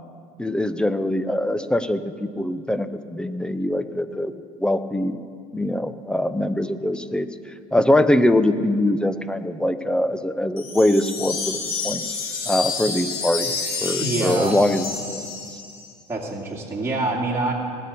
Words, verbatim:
is, is generally, uh, especially like the people who benefit from being in the E U, like the, the wealthy, you know, uh, members of those states. Uh, so I think it will just be used as kind of like uh, as, a, as a way to score political points uh, for these parties for, yeah. for as long as. That's interesting. Yeah, I mean, I.